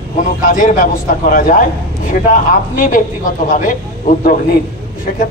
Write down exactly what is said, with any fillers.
কোনো কাজের ব্যবস্থা করা যায় সেটা আপনি ব্যক্তিগতভাবে উদ্যোগ নিন। সেক্ষেত্রে